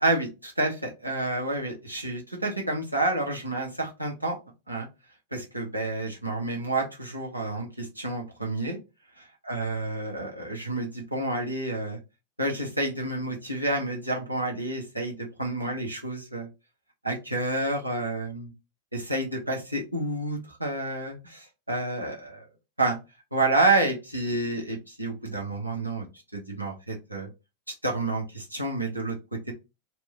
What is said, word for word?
Ah oui, tout à fait. Heu, ouais, oui, je suis tout à fait comme ça. Alors je mets un certain temps, hein, parce que, beh, je me remets moi toujours, heu, en question en premier. Heu, je me dis: «Bon allez», heu, bah, j'essaye de me motiver à me dire: «Bon allez, essaye de prendre moins les choses, heu, à cœur, hem, essaye de passer outre», heu heu, enfin voilà et puis et puis au bout d'un moment, non, tu te dis: «Mais en fait», heu, tu te remets en question, mais de l'autre côté.